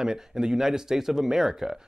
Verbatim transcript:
in the United States of America.